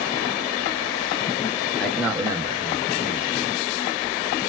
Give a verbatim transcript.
I cannot remember.